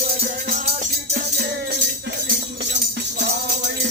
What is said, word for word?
(no speech)